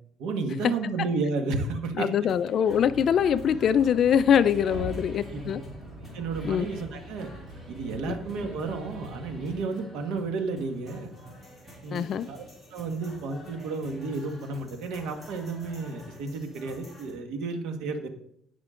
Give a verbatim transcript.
ஓ! நீ இதெல்லாம் பண்ணுவியா? அது அப்படி. அதுதான். அது. "ஓ! உனக்கு இதெல்லாம் எப்படி தெரிஞ்சது?" அப்படிங்கிற மாதிரி. ம். அ. என்னோட ம். மனைவி சொன்னாங்க, "இது எல்லாருக்குமே வரும். ஆனா நீங்க வந்து பண்ண விடல நீங்க." ம். ஆஹ. அப்பா வந்து கூட வந்து எதுவும் பண்ண மாட்டாரு. ஏன்னா எங்க அப்பா எதுவுமே செஞ்சது கிடையாது. இ இதுவரைக்கும் செய்றது